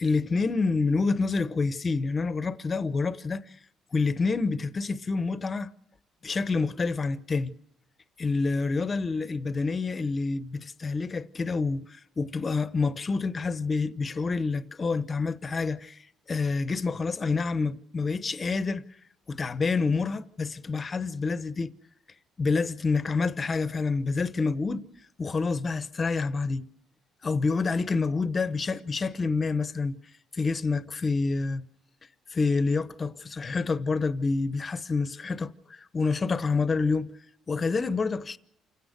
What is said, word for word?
الاتنين من وجهة نظري كويسين، يعني أنا جربت ده وجربت ده، والاتنين بتكتسب فيهم متعة بشكل مختلف عن التاني. الرياضة ال- البدنية اللي بتستهلكك كده و- وبتبقى مبسوط، انت حاسس ب- بشعور انك اه انت عملت حاجة. آه، جسمك خلاص اي نعم ما ما بقتش قادر وتعبان ومرهق، بس بتبقى حاسس بلذة ايه، بلذة انك عملت حاجة فعلا، بذلت مجهود وخلاص بقى استريح بعدين. او بيعود عليك المجهود ده بشك بشكل ما، مثلا في جسمك، في في لياقتك، في صحتك برضك، بي- بيحسن من صحتك ونشاطك على مدار اليوم. وكذلك برضك